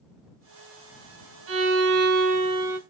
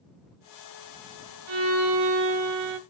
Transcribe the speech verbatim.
(no speech)